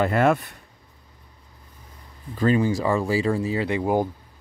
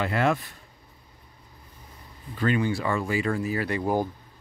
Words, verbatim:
I have. Green wings are later in the year. They will